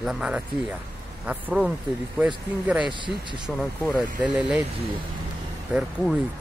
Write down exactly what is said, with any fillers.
la malattia. A fronte di questi ingressi ci sono ancora delle leggi per cui